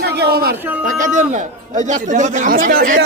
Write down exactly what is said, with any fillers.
টাকা দেন না।